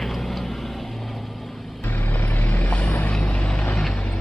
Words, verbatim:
(no speech)